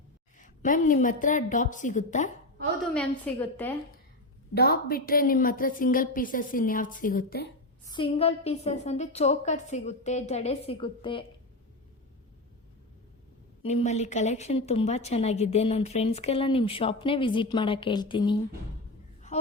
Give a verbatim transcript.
Ma'am, ನಿಮ್ಮ ಹತ್ರ ಡಾಪ್ ಸಿಗುತ್ತಾ? ಹೌದು ಮ್ಯಾಮ್, ಸಿಗುತ್ತೆ. ಡಾಪ್ ಬಿಟ್ಟರೆ ನಿಮ್ಮ ಹತ್ರ ಸಿಂಗಲ್ ಪೀಸಸ್ ಇನ್ಯಾವ್ದು ಸಿಗುತ್ತೆ? ಸಿಂಗಲ್ ಪೀಸಸ್ ಅಂದರೆ ಚೋಕರ್ ಸಿಗುತ್ತೆ, ಜಡೆ ಸಿಗುತ್ತೆ. ನಿಮ್ಮಲ್ಲಿ ಕಲೆಕ್ಷನ್ ತುಂಬ ಚೆನ್ನಾಗಿದೆ. ನನ್ನ ಫ್ರೆಂಡ್ಸ್ಗೆಲ್ಲ ನಿಮ್ಮ ಶಾಪ್ನೇ ವಿಸಿಟ್ ಮಾಡೋಕ್ಕೆ ಹೇಳ್ತೀನಿ.